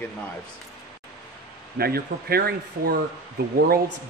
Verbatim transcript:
knives. Now you're preparing for the world's